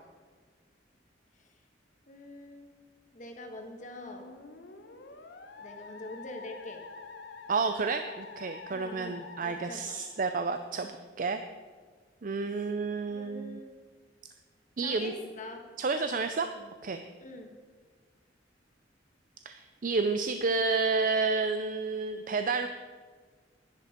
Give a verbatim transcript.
음, 내가 먼저 내가 먼저 문제를 낼게. 어 그래? 오케이. 그러면 알겠어. 내가 맞춰볼게. 음. 이 음. 정했어 정했어? 오케이. 응. 이 음식은 배달